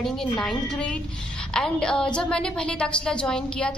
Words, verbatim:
in ninth grade and uh, जब मैंने पहले तक्षशिला ज्वाइन किया था